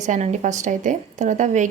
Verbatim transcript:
వేసానండి ఫస్ట్ అయితే. తర్వాత వేగి